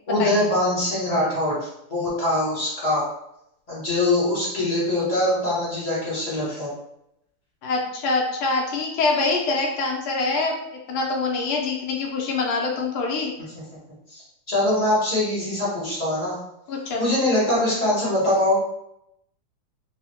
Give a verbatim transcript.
उदय बताइए। भान सिंह राठौड़, वो था उसका, जो उस किले पे होता है और तानाजी जाके उससे लड़ता है। अच्छा अच्छा, ठीक है भाई, करेक्ट आंसर है। इतना तो वो नहीं है, जीतने की खुशी मना लो तुम थोड़ी। चलो मैं आपसे एक इजी सा पूछता हूँ, है ना। पूछ चलो। मुझे नहीं लगता आप इसका आंसर बता पाओ।